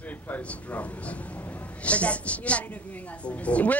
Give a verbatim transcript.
He plays drums. But that's, you're not interviewing us. We're